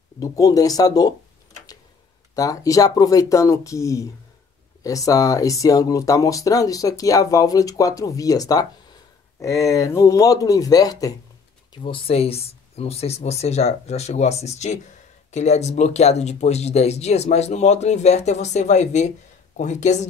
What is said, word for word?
do condensador, tá? E já aproveitando que essa, esse ângulo tá mostrando, isso aqui é a válvula de quatro vias, tá? É, no módulo inverter, que vocês, eu não sei se você já, já chegou a assistir, que ele é desbloqueado depois de dez dias, mas no módulo inverter você vai ver com riqueza